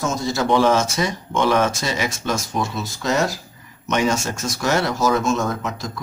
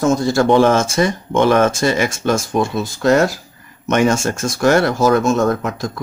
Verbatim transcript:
মতে যেটা বলা আছে বলা আছে x plus four whole square minus x square হর এবং লবের পার্থক্য